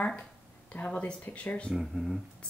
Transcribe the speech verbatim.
Mark to have all these pictures. Mm-hmm.